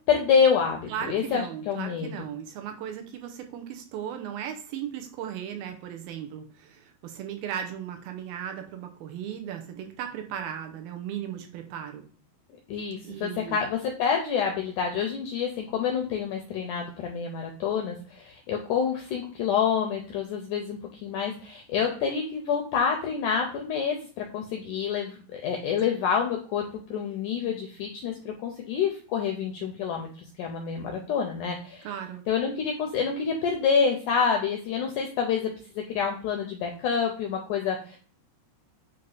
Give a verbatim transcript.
perder o hábito, Claro que esse acho não, que é o claro que medo. não. Isso é uma coisa que você conquistou, não é simples correr, né, por exemplo, você migrar de uma caminhada para uma corrida, você tem que estar preparada, né, o mínimo de preparo. Isso, você E acaba você perde a habilidade. Hoje em dia, assim, como eu não tenho mais treinado para meia maratonas, eu corro cinco quilômetros, às vezes um pouquinho mais, eu teria que voltar a treinar por meses para conseguir lev eh, elevar o meu corpo para um nível de fitness para eu conseguir correr vinte e um quilômetros, que é uma meia maratona, né. claro. Então eu não queria conse eu não queria perder, sabe, assim, eu não sei se talvez eu precise criar um plano de backup, uma coisa